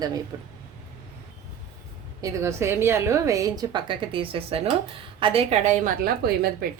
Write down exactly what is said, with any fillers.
ఇప్పుడు ఇదిగో సేమియాలు వేయించి పక్కకి తీసేసాను. అదే కడాయి మరలా పొయ్యి మీద పెట్టి